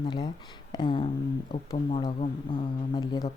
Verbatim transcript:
നല്ല ഉപ്പും മുളകും മല്ലിയതൊക്കെ